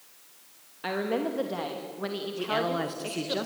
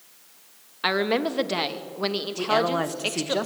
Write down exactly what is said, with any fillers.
I remember the day when the intelligence extra...